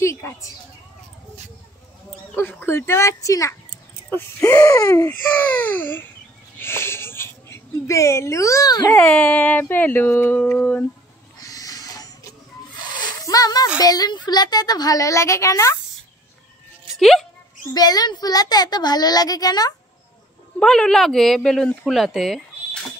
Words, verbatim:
ঠিক আছে। উফ, খুলতে পারছি না। বেলুন, হ্যাঁ বেলুন। মামা বেলুন ফুলাতে এত ভালো লাগে কেন? কি বেলুন ফুলাতে এত ভালো লাগে কেন? ভালো লাগে বেলুন ফুলাতে।